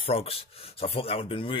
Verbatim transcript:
frogs. So I thought that would have been really